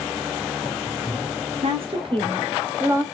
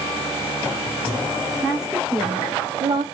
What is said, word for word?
Last week, lost